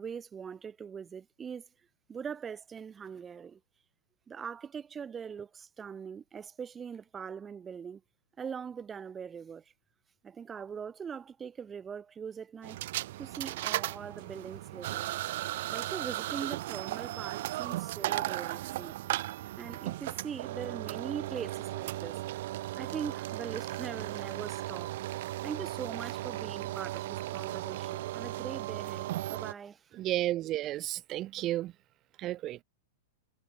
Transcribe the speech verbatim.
always wanted to visit is Budapest in Hungary. The architecture there looks stunning, especially in the Parliament building along the Danube River. I think I would also love to take a river cruise at night to see all the buildings lit up. Also, visiting the formal part seems so relaxing. And if you see, there are many places like this. I think the list will never stop. Thank you so much for being part of this conversation. Have a great day ahead. Bye bye. Yes, yes. Thank you. Have a great